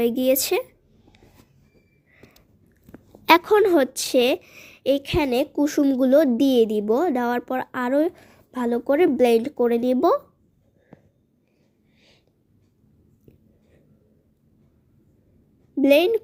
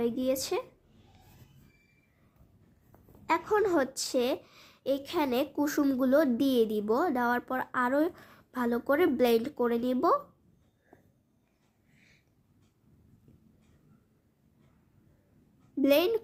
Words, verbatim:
হয়ে গিয়েছে। এখন হচ্ছে এখানে কুসুমগুলো দিয়ে দিব, দেওয়ার পর আরও ভালো করে ব্লেন্ড করে নিব। ব্লেন্ড